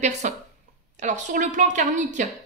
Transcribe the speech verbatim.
personne. Alors sur le plan karmique,